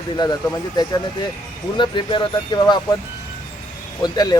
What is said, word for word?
दिला जातो, म्हणजे त्याच्याने ते पूर्ण प्रिपेअर होतात की बाबा आपण कोणत्या लेवल